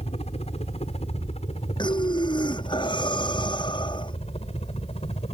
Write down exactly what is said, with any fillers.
(no speech)